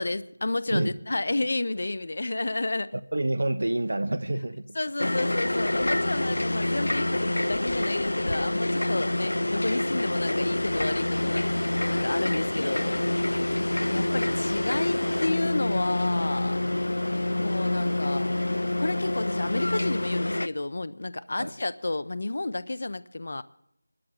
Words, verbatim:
です。あ、もちろんです。はい。いい意味で、いい意味で。やっぱり日本っていいんだなという。そうそうそうそうそう。もちろんなんかまあ全部いいことだけじゃないですけど、あ、もうちょっとね、どこに住んでもなんかいいこと悪いことはなんかあるんですけど、やっぱり違いっていうのは、もうなんか、これ結構私アメリカ人にも言うんですけど、もうなんかアジアと、まあ、日本だけじゃなくて、まあ